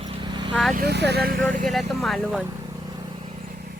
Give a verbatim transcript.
हा जो सरळ रोड गेला तो मालवण.